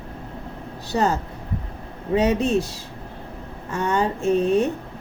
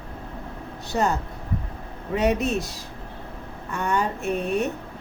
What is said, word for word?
শাক, রেডিশ, আর এ